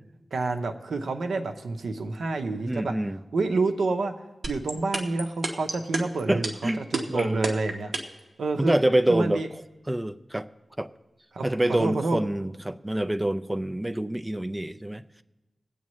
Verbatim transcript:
การแบบคือเขาไม่ได้แบบสุ่มสี่สุ่มห้าอยู่ดีจะแบบอุ๊ยรู้ตัวว่าอยู่ตรงบ้านนี้แล้วเขาเขาจะทิ้งระเบิดเลยหรือเขาจะจุดลงเลยอะไรอย่างเงี้ยเออมันคืออาจจะไปโดนแบบคือมันมีเออครับครับครับอาจจะไปโดนขอโทษขอโทษ คนครับมันอาจจะไปโดนคนไม่รู้ไม่อินโนอินเน่ใช่ไหม